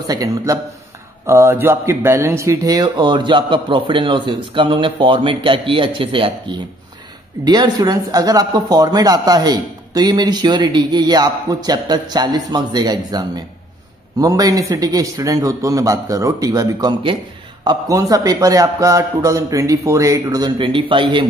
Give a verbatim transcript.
Second मतलब जो आपकी बैलेंस शीट है और जो आपका प्रॉफिट एंड लॉस है उसका हम लोग ने फॉर्मेट क्या किया, अच्छे से याद किए। डियर स्टूडेंट्स, अगर आपको फॉर्मेट आता है तो ये मेरी श्योरिटी कि ये आपको चैप्टर चालीस मार्क्स देगा एग्जाम में। मुंबई यूनिवर्सिटी के स्टूडेंट हो तो मैं बात कर रहा हूँ टीवा बीकॉम के। अब कौन सा पेपर है आपका, टू थाउजेंड ट्वेंटी फोर है, टू थाउजेंड ट्वेंटी फाइव है,